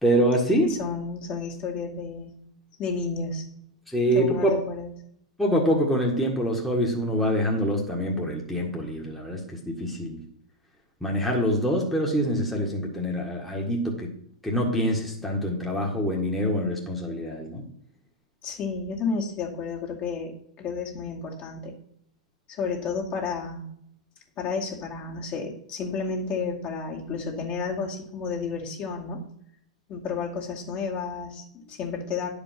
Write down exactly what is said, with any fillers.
Pero así, Son, son historias de, de niños que sí, uno poco, recuerda. poco a poco con el tiempo los hobbies uno va dejándolos también por el tiempo libre. La verdad es que es difícil manejar los dos, pero sí es necesario siempre tener a- alguito que, que no pienses tanto en trabajo o en dinero o en responsabilidades, ¿no? Sí, yo también estoy de acuerdo, creo que, creo que es muy importante, sobre todo para, para eso, para, no sé, simplemente para incluso tener algo así como de diversión, ¿no? Probar cosas nuevas, siempre te da